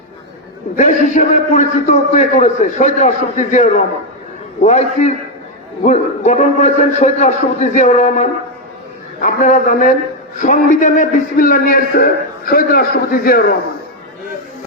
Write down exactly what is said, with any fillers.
দেশ হিসেবে পরিচিত কে করেছে? শহীদ রাষ্ট্রপতি জিয়াউর রহমান। ওআইসি গঠন করেছেন শহীদ রাষ্ট্রপতি জিয়াউর রহমান। আপনারা জানেন সংবিধানে বিসমিল্লাহ নিয়ে এসেছে শহীদ রাষ্ট্রপতি জিয়াউর রহমান।